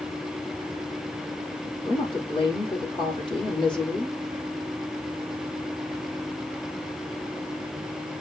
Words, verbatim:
We're not to blame for the poverty and misery.